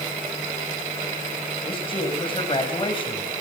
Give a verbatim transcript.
This tool is a graduation.